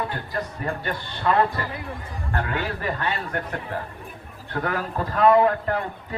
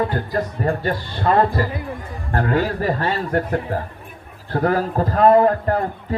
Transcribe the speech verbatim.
Just they have just shouted and raised their hands, et cetera. সুতরাং কোথাও একটা